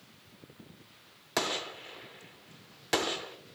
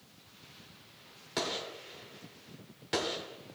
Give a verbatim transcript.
(no speech)